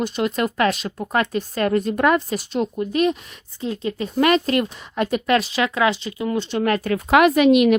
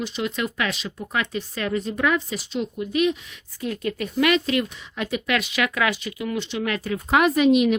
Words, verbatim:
що це вперше, поки ти все розібрався, що куди, скільки тих метрів, а тепер ще краще, тому що метри вказані, не